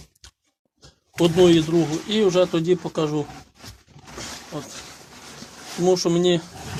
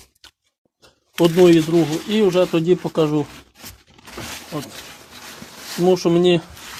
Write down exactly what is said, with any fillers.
одну і другу, і вже тоді покажу. От. Тому що мені